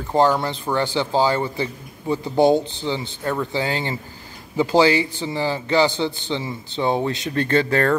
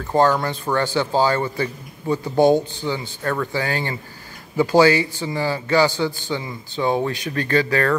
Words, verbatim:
requirements for S F I with the with the bolts and everything, and the plates and the gussets, and so we should be good there.